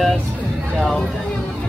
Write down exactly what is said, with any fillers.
Chào.